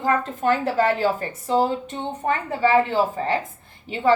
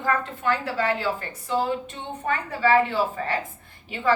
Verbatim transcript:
you have to find the value of x. So to find the value of x, you have